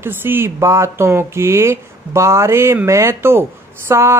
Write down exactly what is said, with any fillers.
सी बातों के बारे में तो सा